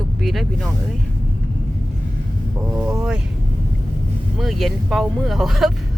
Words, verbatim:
ทุกปีเลยพี่น้องเอ้ยโอ้ยมือเย็นเป่ามือเอาครับ